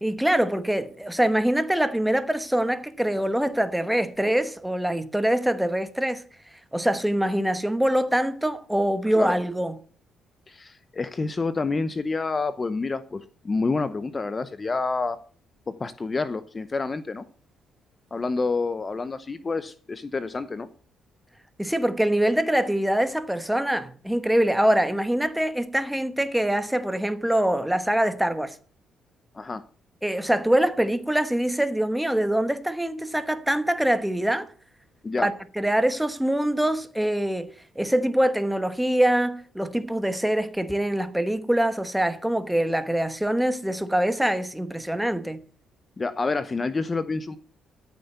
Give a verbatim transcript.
Y claro, porque, o sea, imagínate la primera persona que creó los extraterrestres o la historia de extraterrestres. O sea, su imaginación voló tanto o vio Claro. algo. Es que eso también sería, pues mira, pues muy buena pregunta, la verdad. Sería, pues para estudiarlo, sinceramente, ¿no? Hablando, hablando así, pues es interesante, ¿no? Y sí, porque el nivel de creatividad de esa persona es increíble. Ahora, imagínate esta gente que hace, por ejemplo, la saga de Star Wars. Ajá. Eh, o sea, tú ves las películas y dices, Dios mío, ¿de dónde esta gente saca tanta creatividad para Ya. crear esos mundos, eh, ese tipo de tecnología, los tipos de seres que tienen las películas? O sea, es como que la creación es- de su cabeza es impresionante. Ya. A ver, al final yo solo pienso